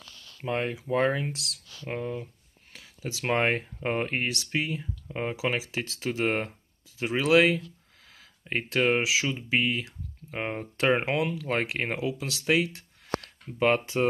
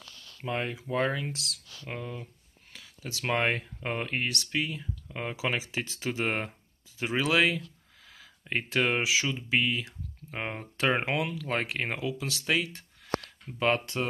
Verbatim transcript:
my wirings. Uh, that's my uh, E S P uh, connected to the, to the relay. It uh, should be uh, turned on like in an open state, but uh,